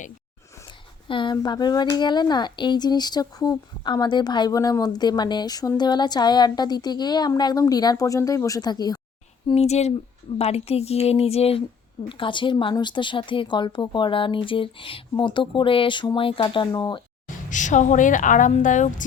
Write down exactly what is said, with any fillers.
বাপের বাড়ি গেলে না এই জিনিসটা খুব আমাদের ভাই বোনের মধ্যে, মানে সন্ধেবেলা চায়ে আড্ডা দিতে গিয়ে আমরা একদম ডিনার পর্যন্তই বসে থাকি। নিজের বাড়িতে গিয়ে নিজের কাছের মানুষদের সাথে গল্প করা, নিজের মতো করে সময় কাটানো, শহরের আরামদায়ক